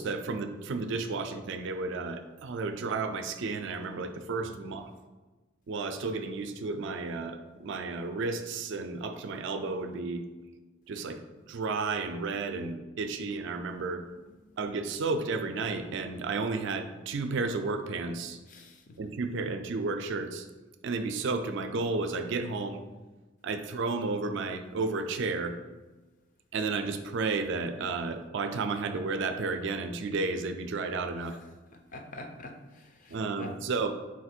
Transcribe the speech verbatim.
that from the from the dishwashing thing, they would uh, oh they would dry out my skin, and I remember like the first month, while I was still getting used to it, my uh, my uh, wrists and up to my elbow would be just like dry and red and itchy, and I remember I would get soaked every night, and I only had two pairs of work pants and two pair and two work shirts, and they'd be soaked. And my goal was I'd get home, I'd throw them over my over a chair, and then I'd just pray that uh, by the time I had to wear that pair again in two days, they'd be dried out enough. um, so